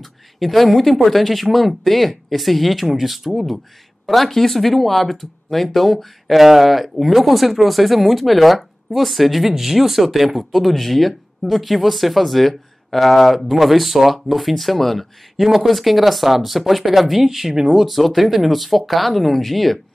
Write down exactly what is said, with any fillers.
Então é muito importante a gente manter esse ritmo de estudo para que isso vire um hábito, né? Então, é, o meu conselho para vocês é muito melhor você dividir o seu tempo todo dia do que você fazer uh, de uma vez só no fim de semana. E uma coisa que é engraçado, você pode pegar vinte minutos ou trinta minutos focado num dia